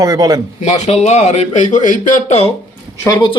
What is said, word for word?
হবে বলেন? মাশাআল্লাহ। আর এই এই পেয়ারটাও সর্বোচ্চ